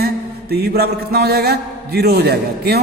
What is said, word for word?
हैं तो ई बराबर कितना हो जाएगा, जीरो हो जाएगा। क्यों?